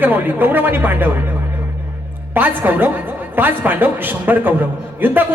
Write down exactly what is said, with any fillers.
कौरव आणि पांडव, पाच कौरव पाच पांडव शंभर कौरव युद्ध